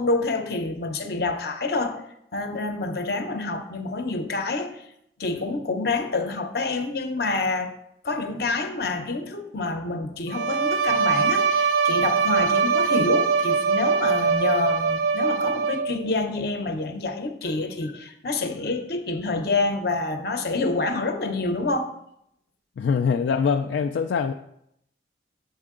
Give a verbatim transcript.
đu theo thì mình sẽ bị đào thải thôi. Nên mình phải ráng mình học, nhưng mà có nhiều cái chị cũng cũng ráng tự học đó em, nhưng mà có những cái mà kiến thức mà mình chị không có kiến thức căn bản á, chị đọc hoài chị không có hiểu, thì nếu mà nhờ nếu mà có một cái chuyên gia như em mà giảng giải giúp chị thì nó sẽ tiết kiệm thời gian và nó sẽ hiệu quả hơn rất là nhiều, đúng không? Dạ vâng, em sẵn sàng.